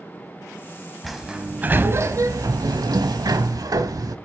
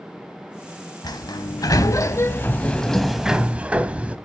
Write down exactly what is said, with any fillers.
(no speech)